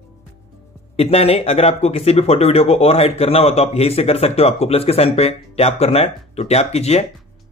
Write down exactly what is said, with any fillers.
इतना नहीं, अगर आपको किसी भी फोटो वीडियो को और हाइड करना हो तो आप यही से कर सकते हो। आपको प्लस के साइन पे टैप करना है तो टैप कीजिए